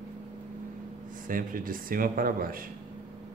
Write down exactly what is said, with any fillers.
Sempre de cima para baixo.